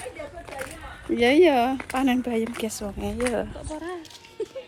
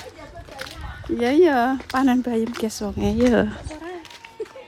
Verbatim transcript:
Iya iya, panen bayam gesongnya ya.